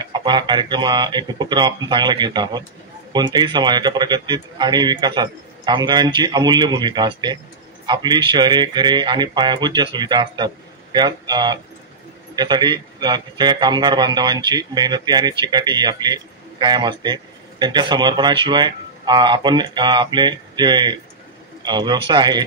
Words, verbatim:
आपण हा कार्यक्रम एक उपक्रम आपण चांगला घेत आहोत. कोणत्याही समाजाच्या प्रगतीत आणि विकासात कामगारांची अमूल्य भूमिका असते. आपली शहरे, घरे आणि पायाभूत ज्या सुविधा असतात त्या त्यासाठी सगळ्या कामगार बांधवांची मेहनती आणि चिकाटी ही आपली कायम असते. त्यांच्या समर्पणाशिवाय आपण आपले जे व्यवसाय आहे